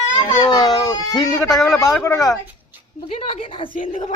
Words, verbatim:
Scene দিকে টাকাগুলো বার করে গা।